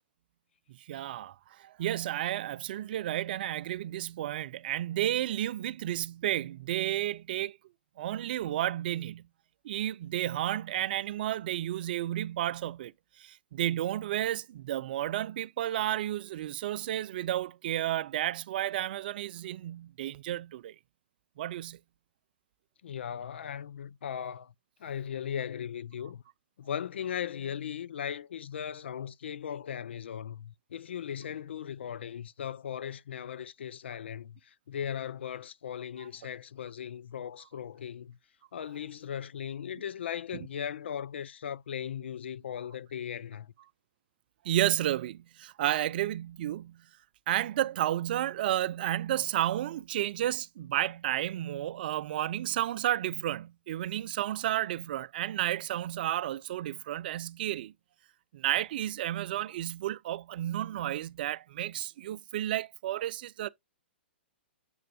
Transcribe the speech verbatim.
Yeah, yes, I absolutely right, and I agree with this point. And they live with respect. They take only what they need. If they hunt an animal, they use every parts of it. They don't waste. The modern people are use resources without care. That's why the Amazon is in danger today. What do you say? Yeah, and uh, I really agree with you. One thing I really like is the soundscape of the Amazon. If you listen to recordings, the forest never stays silent. There are birds calling, insects buzzing, frogs croaking, uh, leaves rustling. It is like a giant orchestra playing music all the day and night. Yes, Ravi, I agree with you. And the thousand uh, and the sound changes by time. Mo- uh, morning sounds are different, evening sounds are different, and night sounds are also different and scary. Night is Amazon is full of unknown noise that makes you feel like forest is the